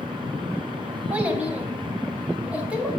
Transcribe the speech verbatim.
Hola, miren. Estamos